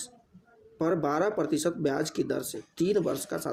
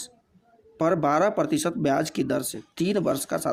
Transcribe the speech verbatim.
पर बारह प्रतिशत ब्याज की दर से तीन वर्ष का